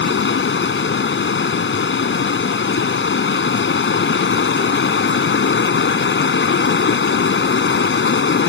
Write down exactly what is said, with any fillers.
(no speech)